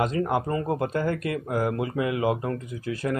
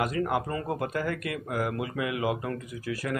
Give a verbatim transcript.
नाज़रीन, आप लोगों को पता है कि मुल्क में लॉकडाउन की सिचुएशन है।